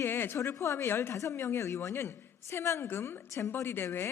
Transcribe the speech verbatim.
저를 포함해 열다섯 명의 의원은 새만금 잼버리 대회